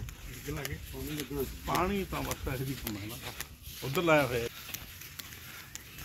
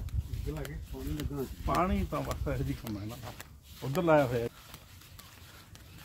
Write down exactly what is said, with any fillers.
पानी तो बस उधर लाया है।